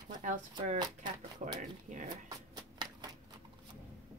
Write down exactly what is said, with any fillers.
What else for Capricorn here?